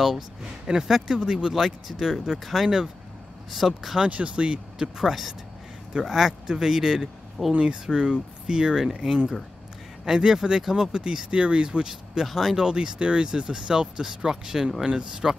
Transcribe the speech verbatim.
and effectively would like to, they're, they're kind of subconsciously depressed. They're activated only through fear and anger. And therefore they come up with these theories, which behind all these theories is a self-destruction or an destruction